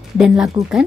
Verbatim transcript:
dan lakukan